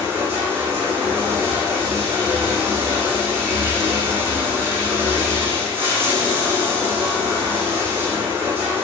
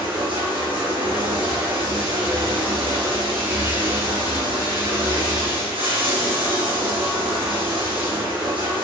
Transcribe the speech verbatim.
(no speech)